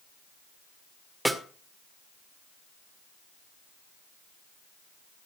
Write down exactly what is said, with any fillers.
(no speech)